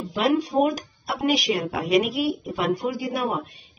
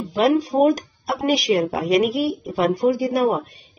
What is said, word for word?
one fourth अपने share का, यानी कि वन फोर्थ कितना हुआ